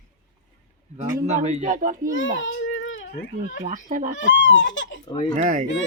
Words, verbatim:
রান্না হয়ে যায় তো তিনবার এই ক্লাসটা রাখছি ওই হ্যাঁ